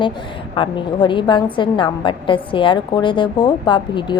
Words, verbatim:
আমি হরিবংশের নাম্বারটা শেয়ার করে দেব বা ভিডিও